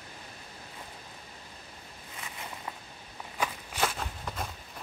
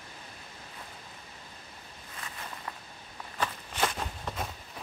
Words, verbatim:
(no speech)